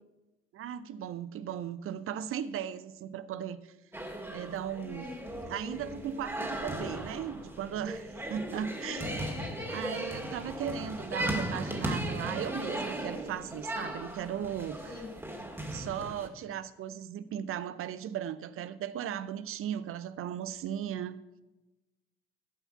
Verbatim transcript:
Ah, que bom, que bom, que eu não estava sem ideias, assim, para poder é, dar um. Ainda tô com quarto de bebê, né? De quando. Aí eu estava querendo dar uma repaginada lá, eu mesma quero fazer, sabe? Eu não quero só tirar as coisas e pintar uma parede branca, eu quero decorar bonitinho, que ela já tá uma mocinha.